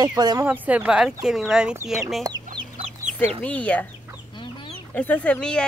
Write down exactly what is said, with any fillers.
Podemos observar que mi mami tiene semilla. Uh-huh. Esta semilla